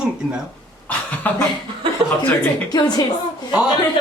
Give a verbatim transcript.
있나요? 갑자기? 교재 있어. 아,